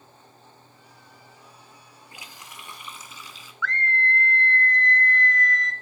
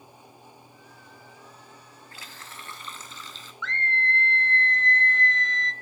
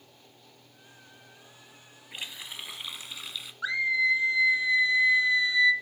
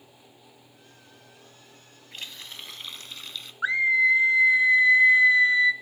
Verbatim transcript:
(no speech)